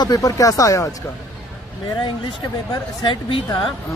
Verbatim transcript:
Paper कैसा आया आज का? मेरा इंग्लिश का पेपर सेट भी था।